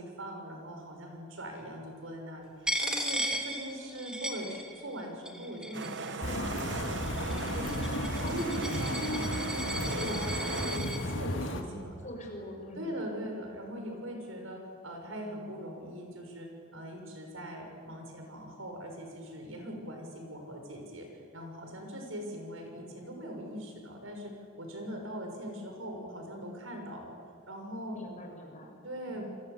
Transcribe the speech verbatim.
放，然后好像很拽一样就坐在那里。但是这件事做了之做完之后，我就没有再做这件事情。然后就是付出，对的对的，然后也会觉得呃他也很不容易，就是呃一直在忙前忙后，而且其实也很关心我和姐姐，然后好像这些行为以前都没有意识到，但是我真的道了歉之后，我好像都看到了，然后明白明白。对，